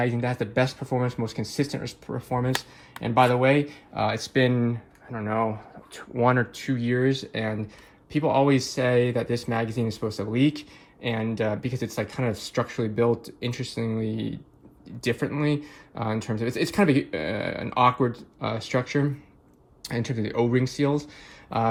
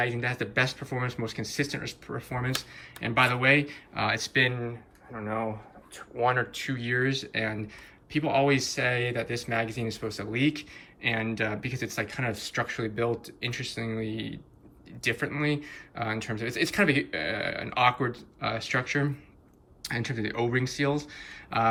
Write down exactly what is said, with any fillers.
I think that's the best performance, most consistent performance. And by the way, uh, it's been, I don't know, one or two years, and people always say that this magazine is supposed to leak, and uh, because it's like kind of structurally built interestingly differently uh, in terms of, it's, it's kind of a, uh, an awkward uh, structure in terms of the O-ring seals.